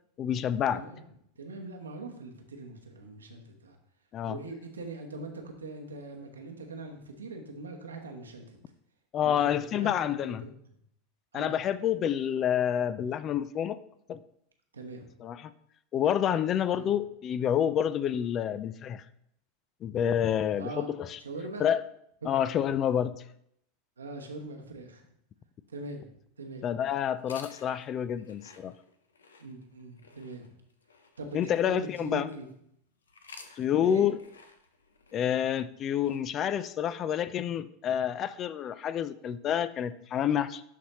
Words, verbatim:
وبيشبعك. تمام، لأ معروف الفطير المشت المشلتت ده. اه. وإيه إيه تاني؟ أنت ما أنت كنت أنت أمّا كلمتك أنا عن الفطير أنت دماغك راحت على المشلتت. اه ال الفطير بقى عندنا، انا بحبه بال باللحمه المفرومه اكتر تمام. الصراحه. وبرضه عندنا برضه بيبيعوه برضه بال... بالفراخ، ب... بيحطوا آه، فراخ شاورما؟ فراخ. اه شاورما برضه. آه، شاورما فراخ. تمام، تمام. فده صراحه صراحه حلو جدا الصراحه. إمم، إمم، تمام. طب انت ايه رايك بتحب في فيهم الطيور بقى؟ إيه؟ الإيه؟ طيور. آه طيور مش عارف الصراحه، ولكن آه اخر حاجه اكلتها كانت حمام محشي.